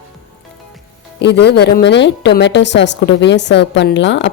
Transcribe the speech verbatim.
இது வெறுமனே tomato sauce கூடவே சர்வ் பண்ணலாம்.